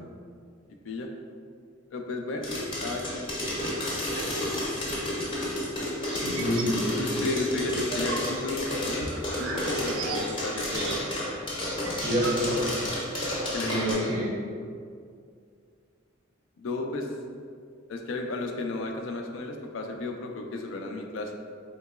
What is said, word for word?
y pilla. Pero pues bueno, do, pues es que a los que no alcanzan a exponer les tocaba hacer video, pero creo que solo era en mi clase.